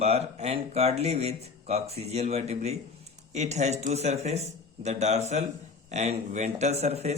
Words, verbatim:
bar and Cardly with coccygeal vertebrae. It has two surfaces, the dorsal and ventral surface.